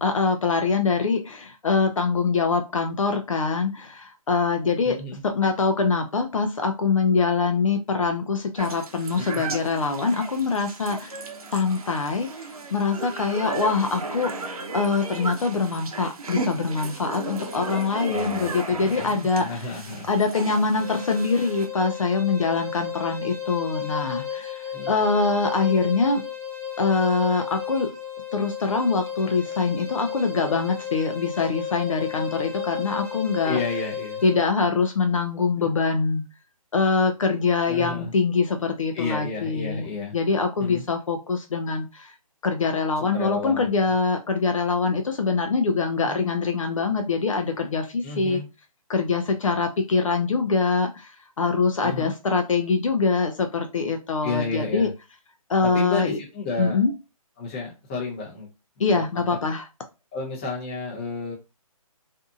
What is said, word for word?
Heeh, pelarian dari, eee, tanggung jawab kantor kan. Eee, jadi Mhm mhm. te nggak tahu kenapa pas aku menjalani peranku secara penuh sebagai relawan, aku merasa santai, merasa kayak, "Wah aku, eee, ternyata bermanfa bisa bermanfaat untuk orang lain," begitu. Jadi ada Heeh heeh heeh. ada kenyamanan tersendiri pas saya menjalankan peran itu. Nah, Mhm. eee, akhirnya, eee, aku terus terang waktu resign itu aku lega banget sih bisa resign dari kantor itu karena aku nggak Iya iya iya. tidak harus menanggung beban, eee, kerja Heeh yang heeh. tinggi seperti itu Iya iya iya lagi. iya. Jadi aku Mhm. bisa fokus dengan kerja relawan, walaupun Sukarelawan. kerja kerja relawan itu sebenarnya juga nggak ringan-ringan banget. Jadi ada kerja fisik, Mhm. kerja secara pikiran juga, harus ada Mhm. strategi juga, seperti itu. Iya iya iya. Jadi, Tapi Mbak eee di situ nggak mhm? kalau misalnya sorry Mbak, ng Iya, nggak apa-apa. dipotong ya. Kalau misalnya, eee